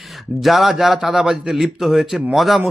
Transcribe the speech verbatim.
যারা যারা চাঁদাবাজিতে লিপ্ত হয়েছে মজা